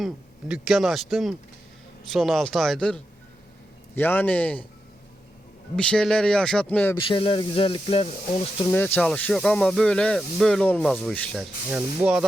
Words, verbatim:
Dükkan açtım son altı aydır. Yani bir şeyler yaşatmaya, bir şeyler güzellikler oluşturmaya çalışıyor ama böyle böyle olmaz bu işler. Yani bu adam